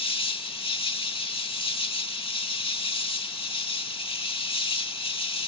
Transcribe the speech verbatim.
(no speech)